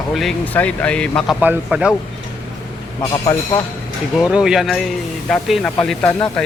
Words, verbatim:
Huling side ay makapal pa daw. Makapal pa. Siguro yan ay dati napalitan na.